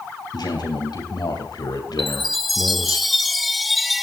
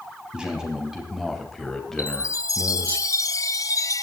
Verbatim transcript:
The gentleman did not appear at dinner, nor was he